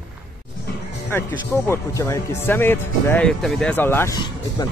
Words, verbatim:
Egy kis kóborkutya, meg egy kis szemét, de eljöttem ide, ez a Lush, itt ment